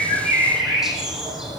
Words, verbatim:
(no speech)